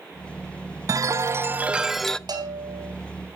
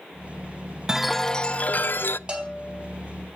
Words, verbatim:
(no speech)